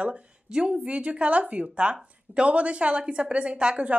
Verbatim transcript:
de um vídeo que ela viu, tá? Então eu vou deixar ela aqui se apresentar, que eu já